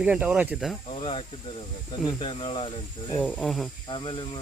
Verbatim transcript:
ಗಂಟೆ ಅವ್ರು ಹಚ್ಚಿದ್ದ ಅವ್ರ ಹಾಕಿದ್ದಾರೆ ತಂದೆ ತಾಯಿ ನಳ ಅಂತೇಳಿ ಆಮೇಲೆ